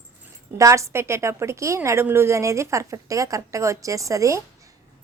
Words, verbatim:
Dots పెట్టేటప్పటికి నడుము loose అనేది పర్ఫెక్ట్గా కరెక్ట్గా వచ్చేస్తుంది.